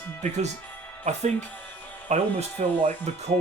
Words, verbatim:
because I think I almost feel like the core